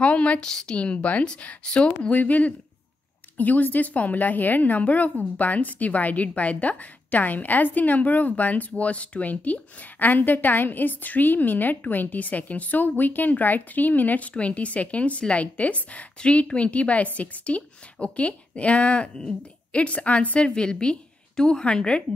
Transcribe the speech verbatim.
how much steam buns. So we will use this formula here, number of buns divided by the time. As the number of buns was twenty and the time is three minutes twenty seconds, so we can write three minutes twenty seconds like this, three twenty by sixty. Okay, uh, its answer will be two hundred.